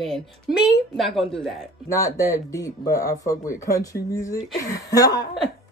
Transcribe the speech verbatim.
And me, not gonna do that. Not that deep, but I fuck with country music.